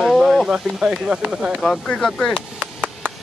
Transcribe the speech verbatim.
うまいうまいうまいうまい。かっこいいかっこいい。